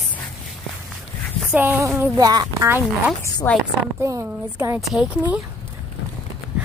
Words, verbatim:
saying that I'm next, like something is gonna take me.